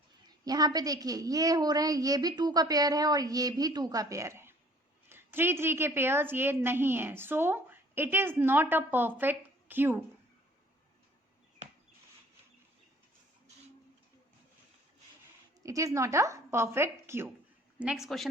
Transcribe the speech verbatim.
यहाँ पे देखिए ये हो रहे हैं, ये भी टू का पेयर है और ये भी टू का पेयर है, थ्री थ्री के पेयर्स ये नहीं है, so it is not a perfect cube. It is not a perfect cube. Next question